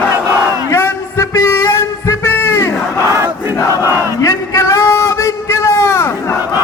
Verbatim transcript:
NCP NCP Inqilab Inqilab